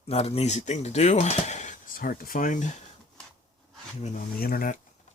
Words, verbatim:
Not an easy thing to do. It's hard to find, even on the internet.